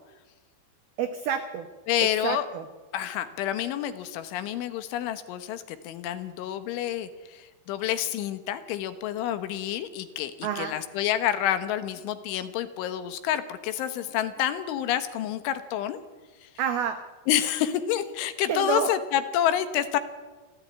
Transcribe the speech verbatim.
Exacto, Pero exacto. ajá, pero a mí no me gusta, o sea, a mí me gustan las bolsas que tengan doble doble cinta, que yo puedo abrir y que y que la Ajá. estoy agarrando al mismo tiempo y puedo buscar, porque esas están tan duras como un cartón Ajá. que Que todo se no te atora y te está